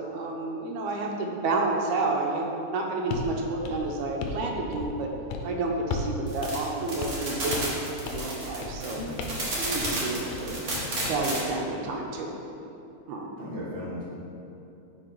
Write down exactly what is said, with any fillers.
um, you know, I have to balance out. I have not gonna get as much work done as I planned to do, but I don't get to see them that often. They're very busy with their own life, so it's easy to enjoy quality family time too. Um, Okay, family.